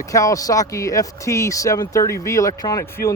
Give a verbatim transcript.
The Kawasaki F T seven thirty V electronic fuel